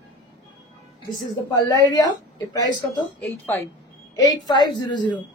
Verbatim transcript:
This is the palla area. A price koto? eight five. eight five zero zero.